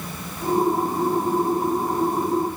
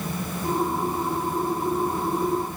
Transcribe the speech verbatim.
(no speech)